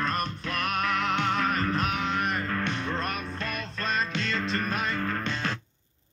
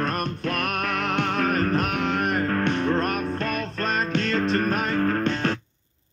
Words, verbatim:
I'm flying high, or I'll fall flat here tonight.